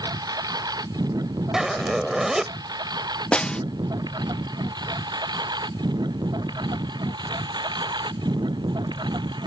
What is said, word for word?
(no speech)